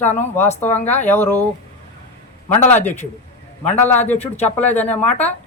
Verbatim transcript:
తాను వాస్తవంగా ఎవరు మండలాధ్యక్షుడు మండలాధ్యక్షుడు చెప్పలేదనే మాట